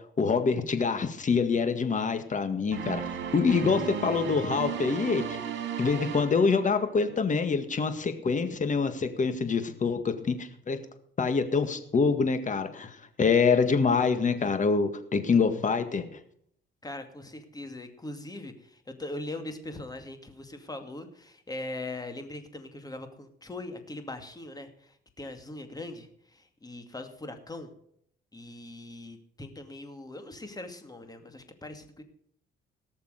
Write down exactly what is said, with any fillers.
O Robert Garcia ali era demais pra mim, cara. Igual você falou do Ralph aí, de vez em quando eu jogava com ele também. Ele tinha uma sequência, né? Uma sequência de soco, assim. Parece que saía até uns fogo, né, cara? Era demais, né, cara? O The King of Fighter. Cara, com certeza. Inclusive, eu, tô- eu lembro desse personagem aí que você falou. É, lembrei aqui também que eu jogava com o Choi, aquele baixinho, né? Que tem as unhas grandes e faz o furacão. E tem também o. Eu não sei se era esse nome, né? Mas acho que é parecido com.